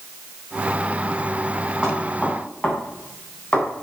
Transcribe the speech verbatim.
(no speech)